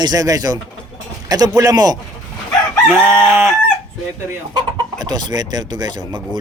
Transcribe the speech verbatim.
Isa guys, oh. Ito pula mo. Na sweater yan. Ito sweater to guys, oh. Mag